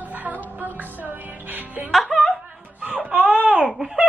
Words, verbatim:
Oh!